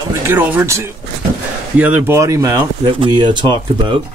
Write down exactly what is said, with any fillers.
I'm going to get over to the other body mount that we uh, talked about.